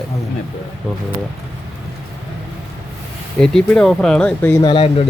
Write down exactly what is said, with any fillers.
A T പിയുടെ ഓഫറാണ് ഇപ്പോൾ ഈ നാലായിരം രൂപ